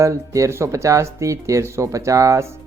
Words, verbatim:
તેરસો પચાસથી તેરસો પચાસ